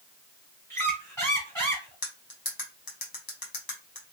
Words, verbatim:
(no speech)